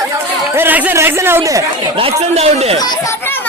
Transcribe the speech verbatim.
Raxan, Raxan out. Raxan out.